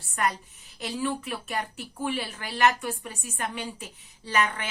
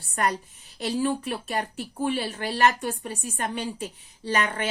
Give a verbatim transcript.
El núcleo que articula el relato es precisamente la realidad.